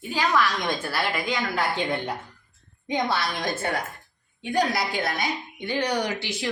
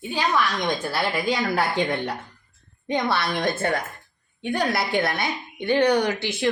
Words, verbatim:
ഇത് ഞാൻ വാങ്ങി വെച്ചതാ കേട്ടോ, ഇത് ഞാൻ ഉണ്ടാക്കിയതല്ല, ഇത് ഞാൻ വാങ്ങി വെച്ചതാ. ഇത് ഉണ്ടാക്കിയതാണേ. ഇത് ടിഷ്യൂ